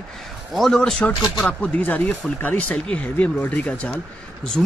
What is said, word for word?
All over shirt के ऊपर आपको दी जा रही है फुलकारी स्टाइल की हैवी एम्ब्रॉयडरी का जाल।